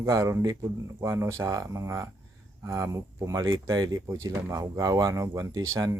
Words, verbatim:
Garon di po kuano sa mga uh, pumalitay, di po sila mahugawan o gwantisan